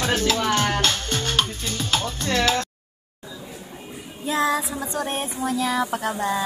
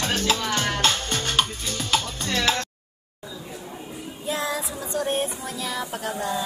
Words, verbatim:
Ya, selamat sore semuanya, apa kabar?